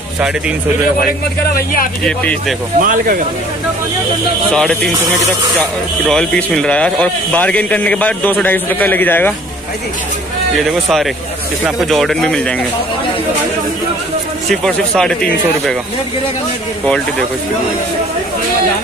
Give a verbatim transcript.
साढ़े तीन सौ रुपये भाई ये पीस देखो, माल का साढ़े तीन सौ में कितना रॉयल पीस मिल रहा है यार। और बार्गेन करने के बाद दो सौ ढाई सौ तक का लग जाएगा। ये देखो सारे, इसमें आपको जॉर्डन भी मिल जाएंगे सिर्फ और सिर्फ साढ़े तीन सौ रुपये का। क्वालिटी देखो इसकी।